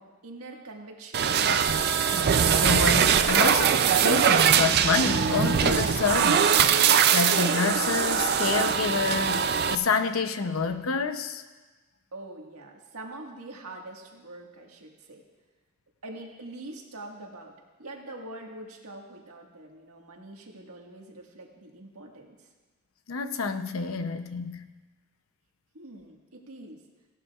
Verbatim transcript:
inner conviction. Because money all through the service, like the nurses, caregivers, the sanitation workers. Oh yeah, some of the hardest work, I should say. I mean, least talked about. Yet the world would stop without them. You know, money should always reflect the importance. That's unfair, I think. Hmm, it is.